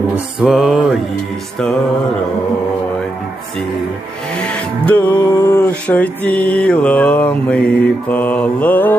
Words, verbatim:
У своїй сторонці, душу тіло ми полон.